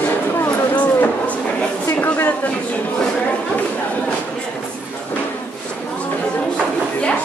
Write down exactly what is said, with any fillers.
せっかくだったのに。